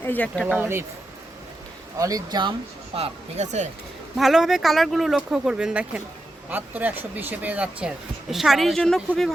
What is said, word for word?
এই যে একটা অলিভ অলিভ জাম পার, ঠিক আছে। ভালোভাবে কালারগুলো লক্ষ্য করবেন, দেখেন মাত্র একশো বিশ এ পেয়ে যাচ্ছে। শাড়ির জন্য খুবই